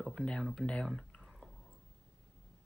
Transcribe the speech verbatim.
up and down, up and down.